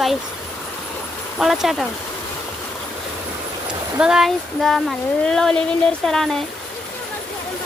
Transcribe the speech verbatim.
വെള്ളച്ചാട്ടോ. അപ്പോൾ ഗായ്സ് ഇതാ നല്ല ഒലിവിൻ്റെ ഒരു സ്ഥലമാണ്.